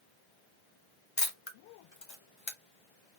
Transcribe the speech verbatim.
(no speech)